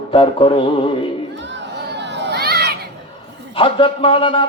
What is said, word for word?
তার করে হযরত মাওলানা